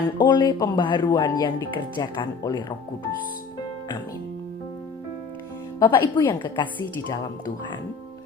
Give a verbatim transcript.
oleh pembaharuan yang dikerjakan oleh Roh Kudus. Amin. Bapak Ibu yang kekasih di dalam Tuhan,